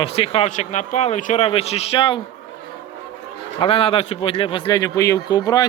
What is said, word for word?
Всі хавчик напали, вчора вичищав, але треба цю останню поїлку убрати.